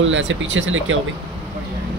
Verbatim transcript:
ऐसे पीछे से लेके आओ भाई।